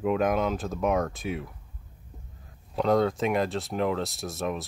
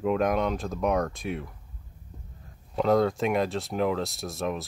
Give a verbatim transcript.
go down onto the bar too. One other thing I just noticed as I was